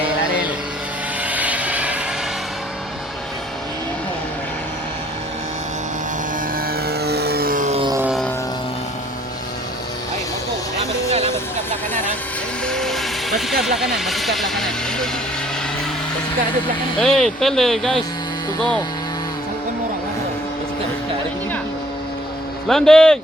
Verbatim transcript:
Arena. Ay, Marco, lambat ka, lambat ka belah kanan ah. Masih ka belah kanan, masih ka belah kanan. Masih ka ada belah kanan. Hey, tell the guys to go. Landing!